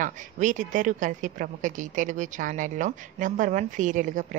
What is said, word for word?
వీరిద్దరూ కలిసి ప్రముఖ జీ తెలుగు ఛానల్లో నెంబర్ వన్ సీరియల్గా